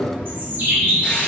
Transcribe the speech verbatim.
(no speech)